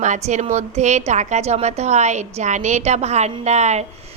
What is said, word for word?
মাছের মধ্যে টাকা জমাতে হয়, জানে এটা ভান্ডার।